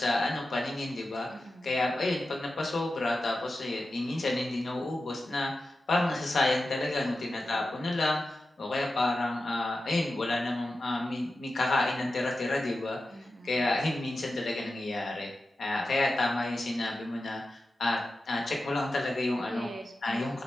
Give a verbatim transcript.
Sa ano paningin 'di ba? Mm. Kaya ayun 'pag napasobra tapos ayun, eh, minsan hindi nauubos na parang nasasayang talaga 'no, Mm. tinatapon na lang o kaya parang, ah, ayun wala namang, ah, may may kakain ng tira-tira 'di ba? Mm. Kaya ayun minsan talaga nangyayari. Ah, kaya tama yung sinabi mo na at, ah, check mo lang talaga yung ano, Yes, ah, yung mm.